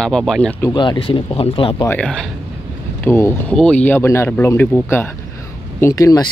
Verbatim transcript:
Apa banyak juga di sini pohon kelapa ya. Tuh, oh iya benar belum dibuka. Mungkin masih